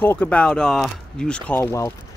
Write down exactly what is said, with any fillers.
talk about uh, used car wealth.